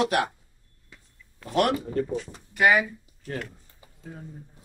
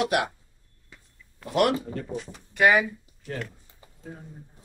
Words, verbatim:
אותה. נכון? כן? כן.